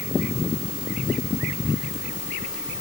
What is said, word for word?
(no speech)